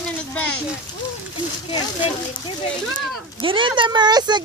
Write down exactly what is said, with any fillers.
In his bag. Here, here, here, get in there, Marissa.